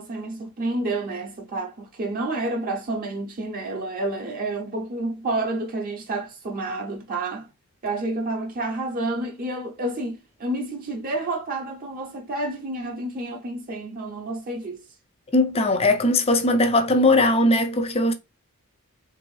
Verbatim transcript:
Você me surpreendeu nessa, tá? Porque não era pra somente ir nela. Ela é um pouquinho fora do que a gente tá acostumado, tá? Eu achei que eu tava aqui arrasando e eu, assim, eu me senti derrotada por você ter adivinhado em quem eu pensei, então eu não gostei disso. Então, é como se fosse uma derrota moral, né? Porque eu